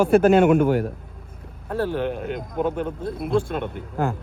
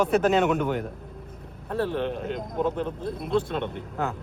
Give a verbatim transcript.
അവസ്ഥയിൽ തന്നെയാണ് കൊണ്ടുപോയത്? അല്ലല്ല, പുറത്തെടുത്ത് ഇൻക്വസ്റ്റ് നടത്തി.